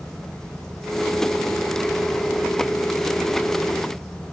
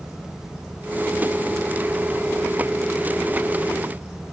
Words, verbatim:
(no speech)